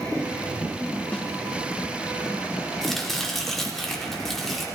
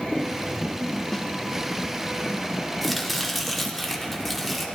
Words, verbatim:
(no speech)